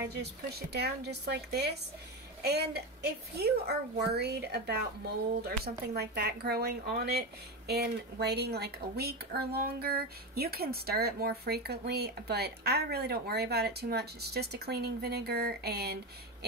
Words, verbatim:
I just push it down just like this. And if you are worried about mold or something like that growing on it and waiting like a week or longer, you can stir it more frequently, but I really don't worry about it too much. It's just a cleaning vinegar, and